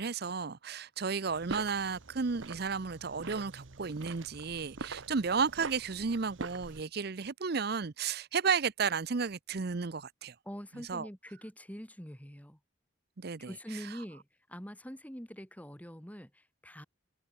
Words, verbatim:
해서 저희가 얼마나 큰 이 사람으로 해서 어려움을 겪고 있는지 좀 명확하게 교수님하고 얘기를 해 보면 '해 봐야겠다.'라는 생각이 드는 것 같아요. 어 그래서 선생님 그게 제일 중요해요. 네네. 교수님이 아마 선생님들의 그 어려움을 다